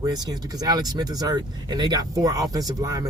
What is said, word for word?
Redskins because Alex Smith is hurt and they got four offensive linemen